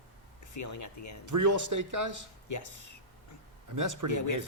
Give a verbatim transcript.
feeling at the end. Three All-State guys? Yes. I mean, that's pretty yeah, amazing. We